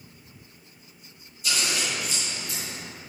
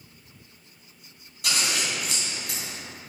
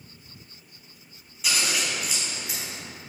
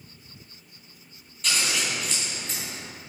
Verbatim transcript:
(no speech)